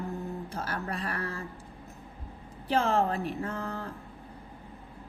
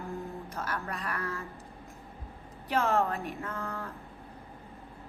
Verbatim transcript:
thọ am ra ha cho nè nó